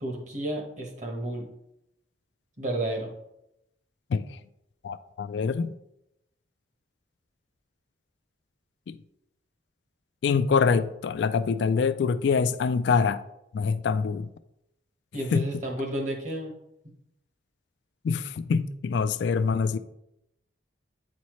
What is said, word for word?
Turquía, Estambul. Verdadero. A, a ver. I- Incorrecto. La capital de Turquía es Ankara, no es Estambul. ¿Y entonces Estambul dónde queda? No sé, hermano, sí.